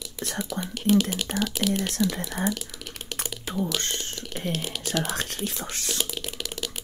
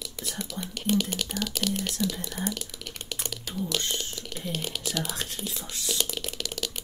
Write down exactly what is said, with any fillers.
o sea, cuando intenta eh, desenredar tus eh, salvajes rizos.